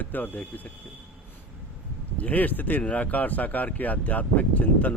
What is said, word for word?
और देख भी सकते हैं। यही स्थिति निराकार साकार के आध्यात्मिक चिंतन